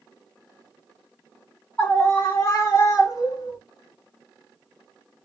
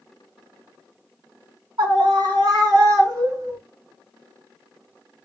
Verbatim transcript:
(no speech)